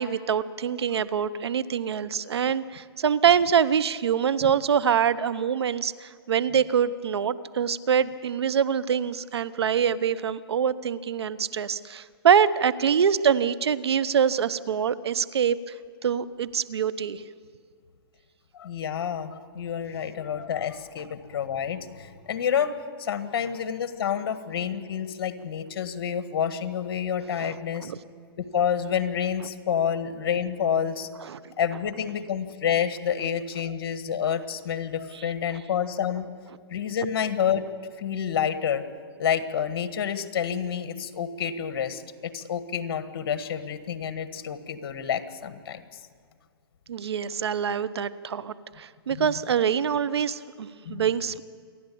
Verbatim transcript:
without thinking about anything else. And sometimes I wish humans also had a moments when they could not uh, spread invisible things and fly away from overthinking and stress. But at least uh, nature gives us a small escape to its beauty. Yeah, you are right about the escape it provides. And you know, sometimes even the sound of rain feels like nature's way of washing away your tiredness because when rains fall, rain falls, everything becomes fresh, the air changes, the earth smells different, and for some reason my heart feel lighter. Like uh, nature is telling me it's okay to rest, it's okay not to rush everything, and it's okay to relax sometimes. Yes, I love that thought because a rain always brings